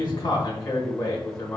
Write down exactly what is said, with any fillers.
He was caught and carried away with their